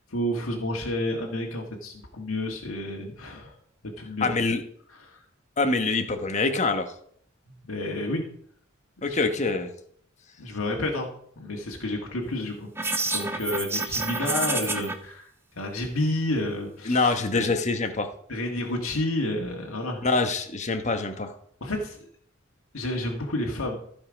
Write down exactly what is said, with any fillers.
Faut, faut se brancher américain en fait, c'est beaucoup mieux, c'est c'est tout Ah, mais mieux. le, ah, mais le hip-hop américain alors. Mais oui, Ok, ok. je me répète, hein, mais c'est ce que j'écoute le plus du coup. Donc euh, Nicki Minaj, euh, Cardi B, euh, Non, j'ai déjà essayé, j'aime pas. Reni Rucci, euh, voilà. Non, j- j'aime pas, j'aime pas. En fait, j'ai- j'aime beaucoup les femmes.